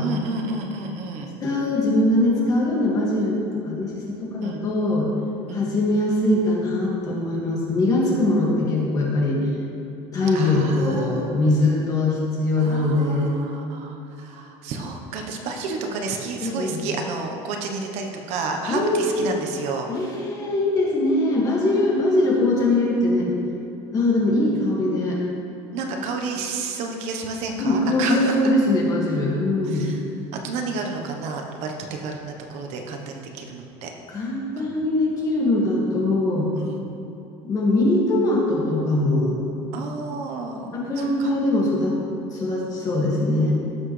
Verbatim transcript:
うんうんうんうんうん。使う自分がね、使うようなバジルとかね、シソとかだと、始めやすいかなと思います。実がつくものって結構やっぱり体力とあ水と必要なので、あ、ああ、そうか。私、バジルとかね、好き、すごい好き。あの、紅茶に入れたりとか、ハーブティー好きなんおですよ。ー、えー、いいですね。バジル、バジル紅茶に入れるってね、ああ、でもいい香りで、なんか香りしそうな気がしませんうん、かなんか 高級ですね、バジル。うん。あと何があるのかな割と手軽なところで簡単にできるのって。簡単にできるのだと、うん。まあ、ミニトマトとかも、ああ、まあ、プラそっか。ンターでも育、育ちそうですね。